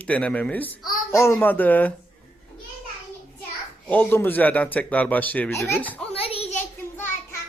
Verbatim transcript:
denememiz olmadı. Olduğumuz yerden tekrar başlayabiliriz. Evet, onu diyecektim zaten.